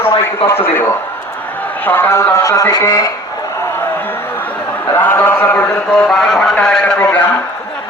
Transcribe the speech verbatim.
সময় একটু কষ্ট দিব। সকাল দশটা থেকে রাত দশটা পর্যন্ত বারো ঘন্টার একটা প্রোগ্রাম।